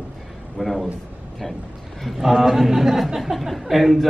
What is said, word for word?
when I was ten. Um, and